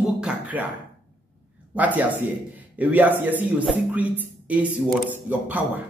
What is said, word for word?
book kakra. What you say? If we are see your secret is what? Your power.